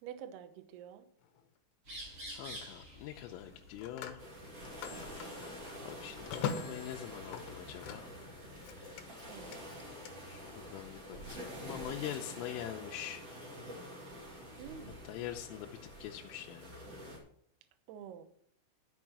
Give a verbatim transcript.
Ne kadar gidiyor? Kanka ne kadar gidiyor? Abi şimdi arabayı ne zaman aldın acaba? Ama yarısına gelmiş. Hatta yarısında bitip geçmiş yani. Oo.